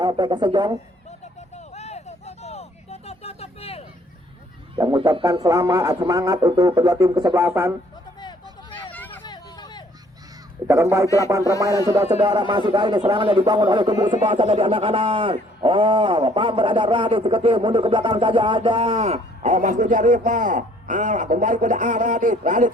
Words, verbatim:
Sampai ke Sejong. Yang mengucapkan selamat semangat untuk kedua tim kesebelasan. Kita kembali ke lapangan permainan saudara-saudara. Masih kali ini serangan yang dibangun oleh kubu sebelasan dari anak-anak. Oh, Pamber ada Radit sekecil mundur ke belakang saja ada. Oh, masuk Rifa. Ah, kembali kepada ah, Radit. Radit